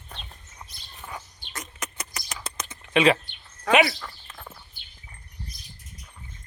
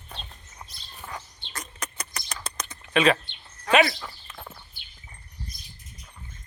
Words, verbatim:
चल का चल